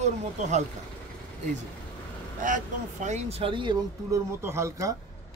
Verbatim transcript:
তুলোর মতো হালকা, এই যে একদম ফাইন শাড়ি এবং তুলোর মতো হালকা,